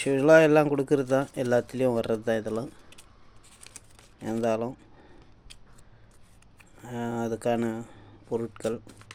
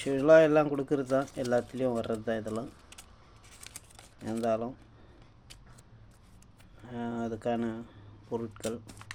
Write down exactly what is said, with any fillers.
யூஸ்வலாக எல்லாம் கொடுக்குறது தான், எல்லாத்துலேயும் வர்றது தான் இதெல்லாம். இருந்தாலும் அதுக்கான பொருட்கள்